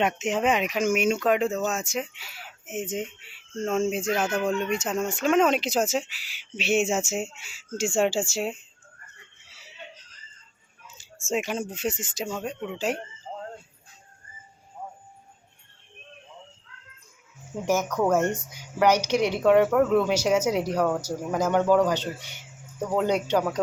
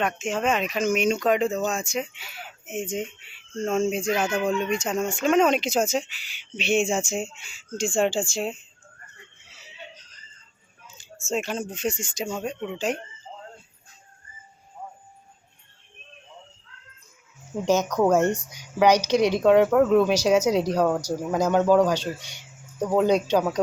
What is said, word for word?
রাখতে হবে। আর এখানে মেনু কার্ডও দেওয়া আছে, এই যে নন ভেজের আদা বল্লভী চানা মশলা, মানে অনেক কিছু আছে, ভেজ আছে, ডেজার্ট আছে। সো এখানে বুফে সিস্টেম হবে পুরোটাই। দেখো গাইস, ব্রাইডকে রেডি করার পর গ্রুম এসে গেছে রেডি হওয়ার জন্য, মানে আমার বড় ভাসুর। তো বললো একটু আমাকে